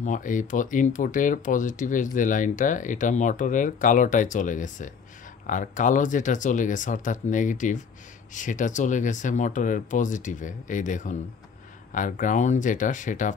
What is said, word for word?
এই ইনপুটের পজিটিভের যে লাইনটা এটা মোটরের কালোটায় চলে গেছে, আর কালো যেটা চলে গেছে অর্থাৎ নেগেটিভ সেটা চলে গেছে মোটরের পজিটিভে, এই দেখুন। আর গ্রাউন্ড যেটা সেটা